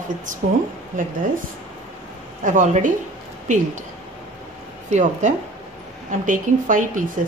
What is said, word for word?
with spoon like this. I've already peeled few of them. I'm taking five pieces.